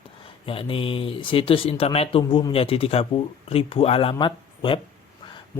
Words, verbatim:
yakni situs internet tumbuh menjadi tiga puluh ribu alamat web,